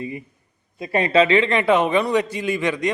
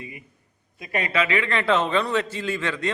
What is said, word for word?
ਸੀਗੀ ਤੇ ਘੰਟਾ ਡੇਢ ਘੰਟਾ ਹੋ ਗਿਆ ਉਹਨੂੰ ਵਿੱਚ ਹੀ ਲਈ ਫਿਰਦੀ